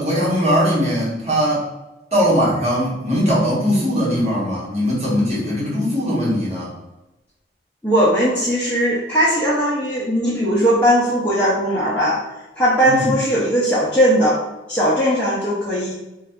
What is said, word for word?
国家公园儿里面，它到了晚上能找到住宿的地方吗？你们怎么解决这个住宿的问题呢？我们其实它相当于你比如说班夫国家公园儿吧，它班夫嗯是有一个小镇的，小镇上就可以